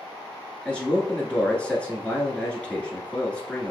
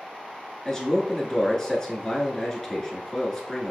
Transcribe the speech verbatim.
As you open the door, it sets in violent agitation a coiled spring